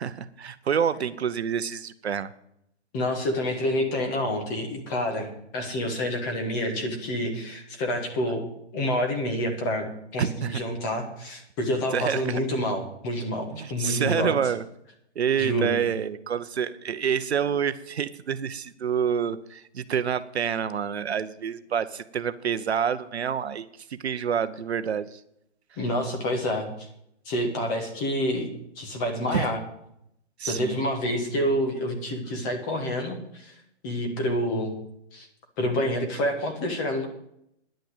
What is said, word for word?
Foi ontem, inclusive, exercício de perna. Nossa, eu também treinei perna ontem. E, cara, assim, eu saí da academia, tive que esperar, tipo, uma hora e meia pra conseguir jantar, porque eu tava Sério, passando cara? muito mal, muito mal, tipo, muito Sério, mal, mano? Eita, juro. é, quando você... Esse é o efeito do exercício do- de treinar a perna, mano. Às vezes bate, você treina pesado mesmo, aí que fica enjoado de verdade. Nossa, pois é. Você parece que, que você vai desmaiar. Já teve uma Sim. vez que eu, eu tive que sair correndo e ir pro, pro banheiro, que foi a conta de eu chegar no